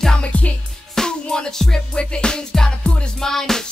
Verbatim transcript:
I'ma kick. Food on a trip with the ends, gotta put his mind in